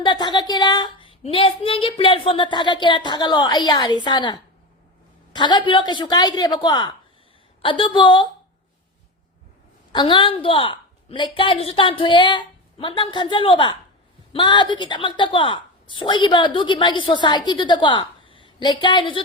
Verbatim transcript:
da taga kera national platform da taga kera taga lo ay yari sana taga piro ke shukai dire ba ko adubo angang do mlekai nu sutan thoye mandam khanjalo ba ma du ki tamak ta ko soi gi ba du ki ma gi society du da ko lekai nu